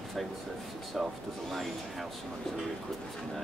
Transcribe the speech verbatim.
table surface itself does allow you to house some auxiliary equipment in there.